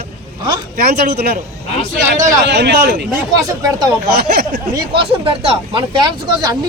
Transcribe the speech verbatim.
Fans అడుగుతున్నారు. మీకోసం పెడతాం, మీకోసం పెడతా, మన ఫ్యాన్స్ కోసం అన్ని